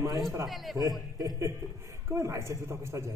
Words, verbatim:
Maestra, come mai c'è tutta questa gente?